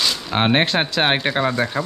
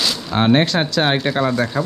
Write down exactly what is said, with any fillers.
আর next আচ্ছা আরেকটা colour দেখাবো।